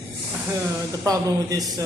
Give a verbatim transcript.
Uh, the problem with this uh,